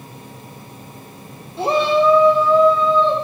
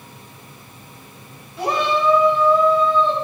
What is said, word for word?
(no speech)